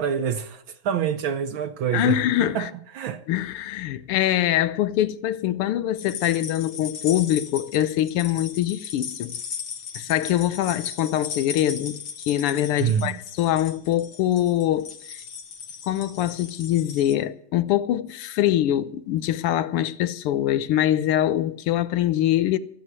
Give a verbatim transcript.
ele, exatamente a mesma coisa. É, porque, tipo assim, quando você tá lidando com o público, eu sei que é muito difícil. Só que eu vou falar, te contar um segredo, que na verdade Hum, pode soar um pouco, como eu posso te dizer, um pouco frio de falar com as pessoas, mas é o que eu aprendi